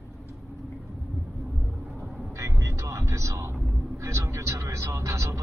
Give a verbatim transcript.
백 미터 앞에서 회전교차로에서 다섯